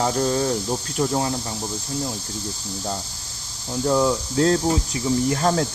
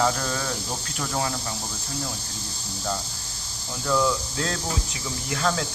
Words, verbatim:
R을 높이 조정하는 방법을 설명을 드리겠습니다. 먼저 내부 지금 이 함의